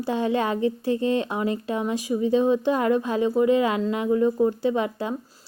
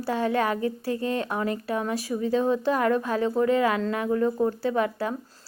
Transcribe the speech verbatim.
তাহলে আগের থেকে অনেকটা আমার সুবিধা হতো, আরও ভালো করে রান্নাগুলো করতে পারতাম।